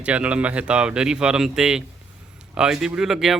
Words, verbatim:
channel Mehtab dairy farm ਤੇ ਅੱਜ ਦੀ video ਲੱਗਿਆ